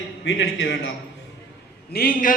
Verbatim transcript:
வீணடிக்க வேண்டாம். நீங்கள்